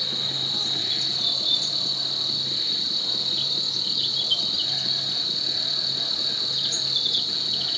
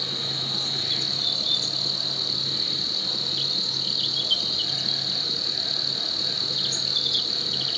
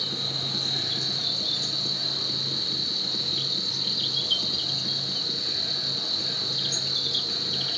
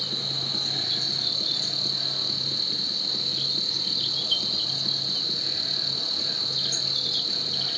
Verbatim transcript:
(no speech)